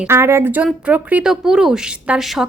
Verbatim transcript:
আর একজন প্রকৃত পুরুষ তার